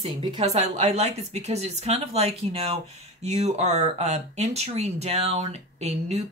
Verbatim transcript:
because I, I like this because it's kind of like, you know, you are uh, entering down a new